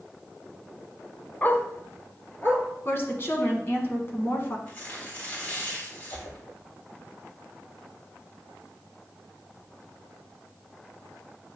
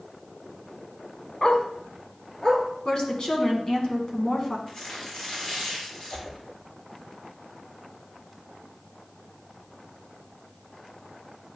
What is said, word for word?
Where's the children anthropomorpha?